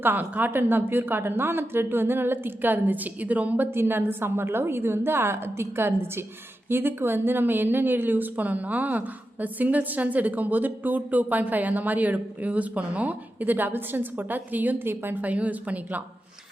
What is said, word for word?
கா காட்டன் தான், pure cotton தான். ஆனால் த்ரெட் வந்து நல்லா திக்காக இருந்துச்சு. இது ரொம்ப தின்னாக இருந்துச்சு சம்மரில், இது வந்து திக்காக இருந்துச்சு. இதுக்கு வந்து நம்ம என்ன நீடில் யூஸ் பண்ணோம்னா சிங்கிள் ஸ்டன்ஸ் எடுக்கும்போது டூ டூ பாயிண்ட் ஃபைவ் அந்த மாதிரி எடு யூஸ் பண்ணணும். இது டபுள் ஸ்டன்ஸ் போட்டால் த்ரீயும் த்ரீ பாயிண்ட் ஃபைவும் யூஸ் பண்ணிக்கலாம்.